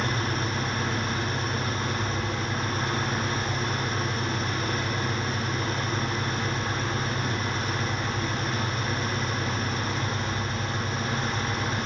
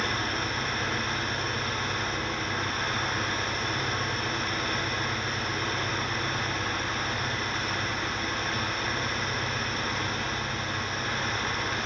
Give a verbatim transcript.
(no speech)